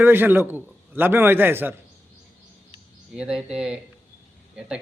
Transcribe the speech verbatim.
రిజర్వేషన్లకు లభ్యమవుతాయి సార్. ఏదైతే ఎట్ట